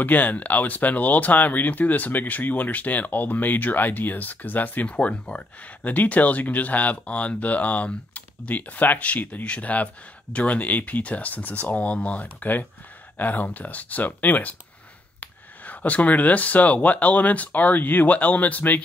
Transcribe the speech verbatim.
Again, I would spend a little time reading through this and making sure you understand all the major ideas, because that's the important part. And the details you can just have on the um, the fact sheet that you should have during the A P test, since it's all online, okay? At-home test. So, anyways, let's go over here to this. So, what elements are you? What elements make